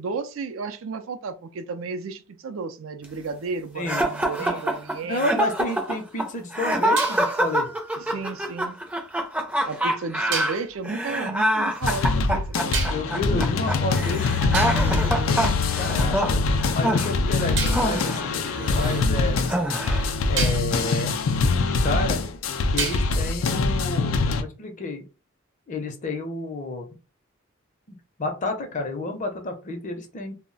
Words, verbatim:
Doce, eu acho que não vai faltar, porque também existe pizza doce, né? De brigadeiro, banana, não, mas tem, tem pizza de sorvete, como eu falei. Sim, sim. A pizza de sorvete, eu nunca vi. Ah. Eu vi, eu vi uma foto dele. Olha que eu quero aqui. Mas é... é cara, eles têm o... Como eu expliquei? Eles têm o... Batata, cara, eu amo batata frita e eles têm.